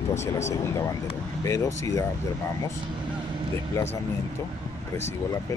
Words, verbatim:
hacia la segunda bandera. Velocidad, observamos, desplazamiento, recibo la pelota.